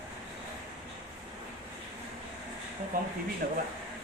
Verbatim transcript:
Không có một tí vịt nào các bạn.